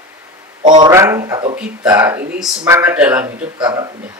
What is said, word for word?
orang atau kita ini semangat dalam hidup karena punya